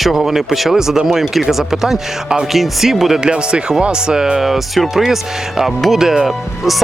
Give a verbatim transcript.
чого вони почали, задамо їм кілька запитань, а в кінці буде для всіх вас сюрприз, буде